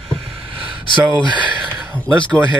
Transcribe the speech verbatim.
So let's go ahead